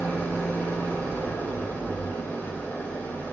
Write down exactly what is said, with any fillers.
(no speech)